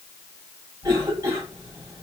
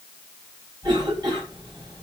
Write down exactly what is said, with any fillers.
(no speech)